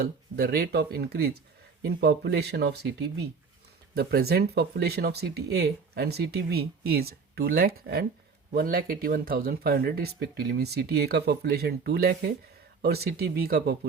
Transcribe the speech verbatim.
the rate of increase in population of city B. The present population of city A and city B is two lakh and one lakh eighty-one thousand five hundred respectively. Means city A का population two lakh है और city B का population